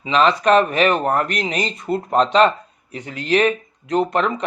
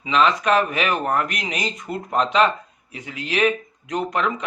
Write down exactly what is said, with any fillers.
नाश का भय वहाँ भी नहीं छूट पाता। इसलिए जो परम